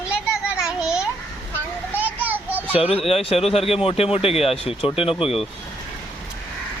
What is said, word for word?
शरू शरू सारखे मोठे मोठे घे, अशी छोटे नको घेऊ.